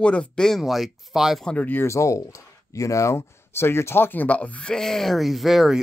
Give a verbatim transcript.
would have been like five hundred years old, you know? So you're talking about a very, very